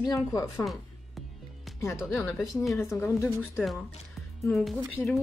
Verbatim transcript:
bien quoi. Enfin, et attendez, on n'a pas fini, il reste encore deux boosters. Hein. Donc Goupilou,